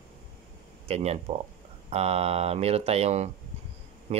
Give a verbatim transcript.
Ganyan po. Uh, meron tayong